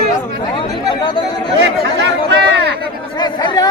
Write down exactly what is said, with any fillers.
एक हजार रुपये